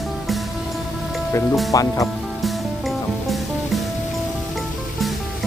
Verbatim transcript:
เป็นลูกปั้นครับ